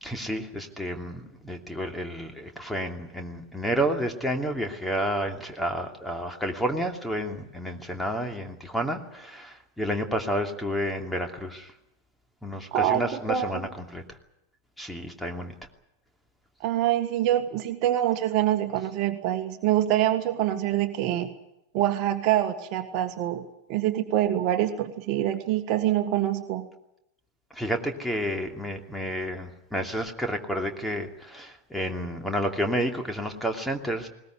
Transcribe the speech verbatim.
Sí, este, mm, eh, te digo, el, el- eh, que fue en, en enero de este año, viajé a, Ense- a- a Baja California, estuve en, en Ensenada y en Tijuana, y el año pasado estuve en Veracruz, unos, casi Ay, una, qué una semana padre. completa. Sí, está bien bonita. Ay, sí, yo sí tengo muchas ganas de conocer el país. Me gustaría mucho conocer de que Oaxaca o Chiapas o ese tipo de lugares, porque sí, de aquí casi no conozco. Fíjate que me, me, me haces que recuerde que en, bueno, a lo que yo me dedico, que son los call centers,